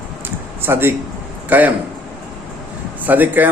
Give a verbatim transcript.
সাদিক কায়েম সাদিক কায়েম